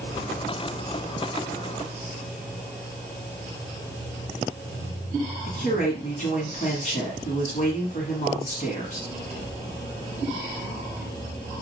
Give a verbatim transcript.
The curate rejoined Planchet, who was waiting for him on the stairs.